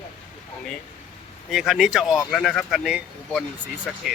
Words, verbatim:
ตรงนี้นี่คันนี้จะออกแล้วนะครับคันนี้อุบลศรีสะเก